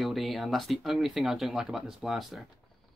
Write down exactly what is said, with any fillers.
and that's the only thing I don't like about this blaster.